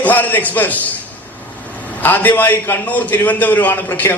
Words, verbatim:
Bharat express ആദ്യമായി കണ്ണൂർ തിരുവനന്തപുരമാണ് പ്രഖ്യാപിച്ചത്.